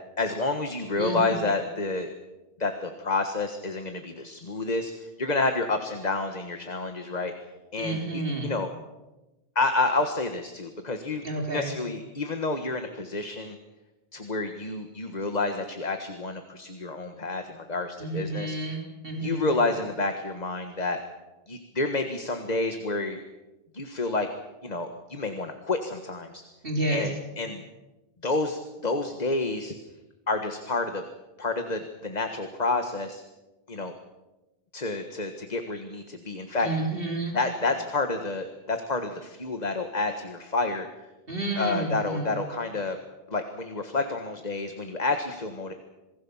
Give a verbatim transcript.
as long as you realize Mhm. that the that the process isn't going to be the smoothest, you're going to have your ups and downs and your challenges, right? And you you Mhm. know, I, I I'll say this too, because you Okay. necessarily, even though you're in a position to where you you realize that you actually want to pursue your own path in regards to business, Mhm. you Mhm. realize in the back of your mind that you, there may be some days where you feel like, you know, you may want to quit sometimes, and Yes. and those those days are just part of the part of the the natural process, you know, to to to get where you need to be. In fact, Mhm. that that's part of the that's part of the fuel that'll add to your fire, uh that'll that'll Mhm. kind of, like, when you reflect on those days when you actually feel motivated